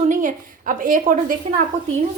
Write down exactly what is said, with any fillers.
नहीं है। अब एक ऑर्डर देखे ना, आपको तीन